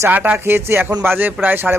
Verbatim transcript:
চাটা খেয়েছি, এখন বাজে প্রায় সাড়ে